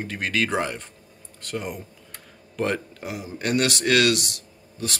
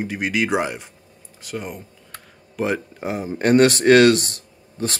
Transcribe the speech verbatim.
D V D drive. So, but, um, and this is the